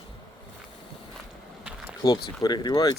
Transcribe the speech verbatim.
Хлопці перегріваються.